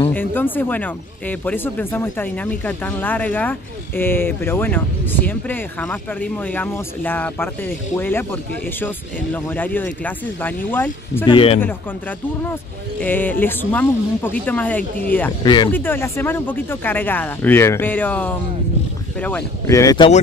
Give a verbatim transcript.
Entonces, bueno, eh, por eso pensamos esta dinámica tan larga, eh, pero bueno, siempre jamás perdimos, digamos, la parte de escuela, porque ellos en los horarios de clases van igual, solamente Bien. que los contraturnos eh, les sumamos un poquito más de actividad. Bien. Un poquito de la semana, un poquito cargada. Bien. Pero, pero bueno. Bien, está bueno.